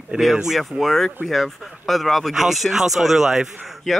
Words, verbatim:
It we is. Have, we have work, we have other obligations. House, householder life. Yep.